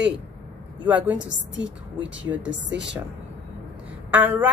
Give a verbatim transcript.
You are going to stick with your decision and right